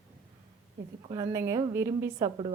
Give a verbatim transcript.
இது குழந்தைங்க விரும்பி சாப்பிடுவாங்க.